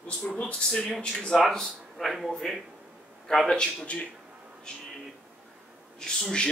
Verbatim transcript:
os produtos que seriam utilizados para remover cada tipo de, de, de sujeira